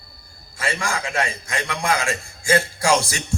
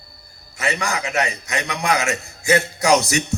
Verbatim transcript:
ไผมากก็ได้ไผมามากก็ได้เฮ็ดเก้าสิบ